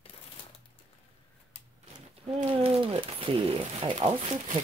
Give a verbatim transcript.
Oh, let's see. I also picked